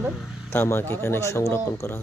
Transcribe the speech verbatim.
তামাক এখানে সংরক্ষণ করা